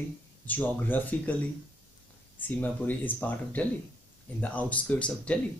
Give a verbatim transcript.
geographically, Simapuri is part of Delhi, in the outskirts of Delhi.